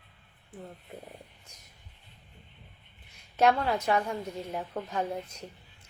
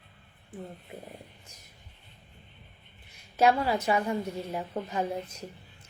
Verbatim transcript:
ওকে, কেমন আছো? আলহামদুলিল্লাহ খুব ভালো আছি।